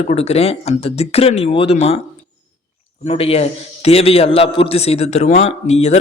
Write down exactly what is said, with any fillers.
கொடுக்குறேன், அந்த திக்ரை நீ ஓதுமா, உன்னுடைய தேவையை அல்லாஹ் பூர்த்தி செய்து தருவான். நீ எதற்கு